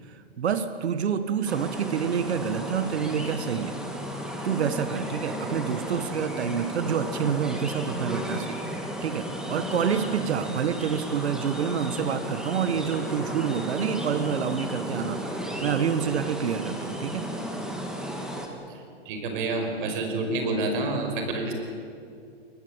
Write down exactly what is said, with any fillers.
बस तू जो तू समझ कि तेरे लिए क्या गलत है और तेरे लिए क्या सही है, तू वैसा कर, ठीक है? अपने दोस्तों से टाइम मत कर, जो अच्छे लोग हैं उनके साथ उतना बैठा से, ठीक है? और कॉलेज पे जा, भले तेरे स्कूल में जो भी मैं उनसे बात करता हूँ, और ये जो तू झूठ बोलता है ना कि कॉलेज में अलाउ नहीं करते आना, मैं अभी उनसे जाके क्लियर करता हूँ, ठीक है? ठीक है भैया, वैसे झूठ नहीं बोल रहा था, फैकल्टी